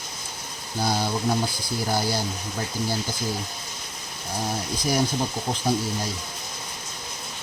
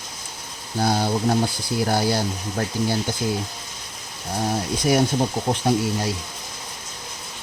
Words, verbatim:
na wag na masisira yan, inverting yan kasi uh, isa yan sa magkukos ng ingay.